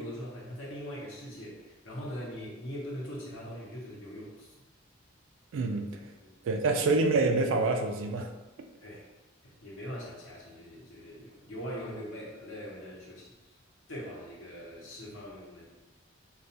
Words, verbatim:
有的时候好像在另外一个世界，然后呢，你你也不能做其他东西，你就只能游泳池。嗯，对，在水里面也没法玩手机嘛。对，也没法想其他兴趣，就是游完以后就累了，累了我们就休息。最好的一个释放什么